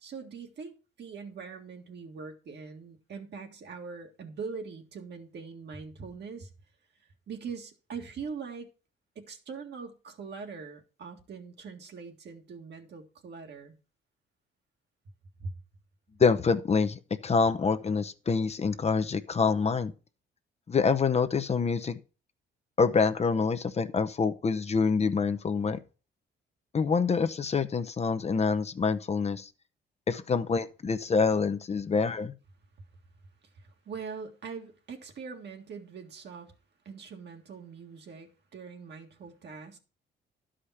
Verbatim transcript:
So, do you think the environment we work in impacts our ability to maintain mindfulness? Because I feel like external clutter often translates into mental clutter. Definitely, a calm, organized space encourages a calm mind. Have you ever noticed how music or background noise affect our focus during the mindful work? I wonder if the certain sounds enhance mindfulness, if complete silence is better. Well, I've experimented with soft instrumental music during mindful tasks,